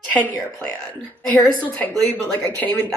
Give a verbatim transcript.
ten year plan. My hair is still tangly, but like I can't even